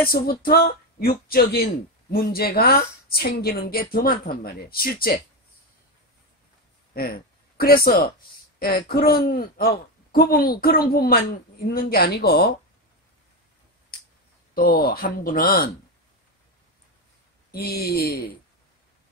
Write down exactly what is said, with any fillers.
에서부터 육적인 문제가 생기는 게 더 많단 말이에요. 실제. 예. 그래서 예, 그런 어, 그분 그런 분만 있는 게 아니고 또 한 분은 이